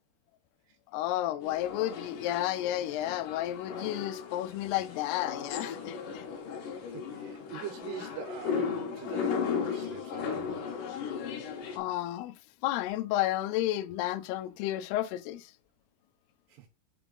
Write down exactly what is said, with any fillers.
Oh, why would you? Yeah, yeah, yeah. Why would you expose me like that? Yeah. Because he's the he's the one who sleeps on the ground. Um, fine, but I only land on clear surfaces.